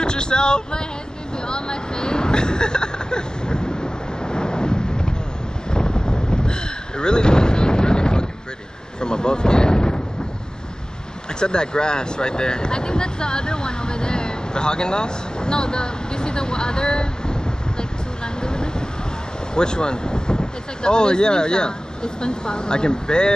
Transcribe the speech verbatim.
yourself? My hair's gonna be on my face. It really does look really fucking pretty from above here. Except that grass right there. I think that's the other one over there. The Haagen-Dazs? No, the you see the other like two lines over there? Which one? It's like the oh yeah, yeah. It's SpongeBob. I can bear